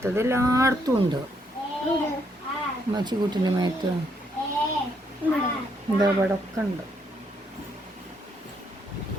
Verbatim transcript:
അതെല്ലായിടത്തും ഉണ്ട്. മച്ചിക്കുട്ടിൻ്റെ മേത്ത് എന്താ ഇവിടെ ഒക്കെ ഉണ്ട്.